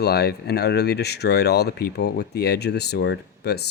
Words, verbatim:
alive, and utterly destroyed all the people with the edge of the sword, but